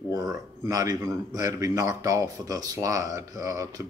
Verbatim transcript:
were not even, they had to be knocked off of the slide uh, to